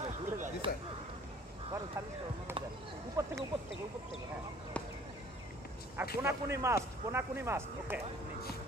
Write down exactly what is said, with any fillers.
উপর থেকে উপর থেকে উপর থেকে হ্যাঁ আর কোনাকুনি মাস্ট কোনাকুনি মাস্ট ওকে